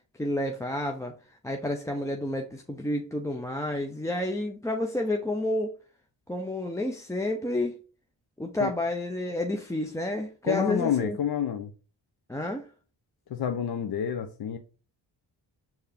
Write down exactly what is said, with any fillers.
que ele levava. Aí parece que a mulher do médico descobriu e tudo mais. E aí, pra você ver como, como nem sempre o Co- trabalho ele é difícil, né? Porque Como às é o vezes nome? assim. Como é o nome? Hã? Tu sabe o nome dele, assim?